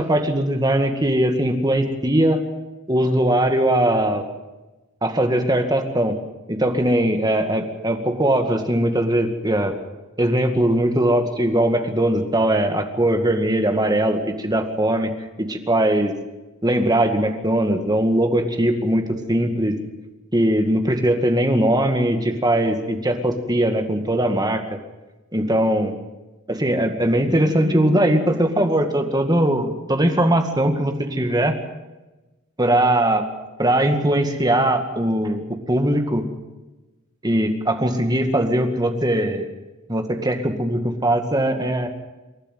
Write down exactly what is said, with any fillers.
parte do design que assim, influencia o usuário a, a fazer certa ação. Então, que nem é, é, é um pouco óbvio, assim, muitas vezes, é, exemplos muito óbvios, igual o McDonald's e tal, é a cor vermelha, amarelo, que te dá fome e te faz lembrar de McDonald's, ou um logotipo muito simples, que não precisa ter nenhum nome e te faz, e te associa, né, com toda a marca. Então, assim, é, é bem interessante usar isso a seu favor, to- todo, toda a informação que você tiver para para influenciar o, o público e a conseguir fazer o que você, que você quer que o público faça é,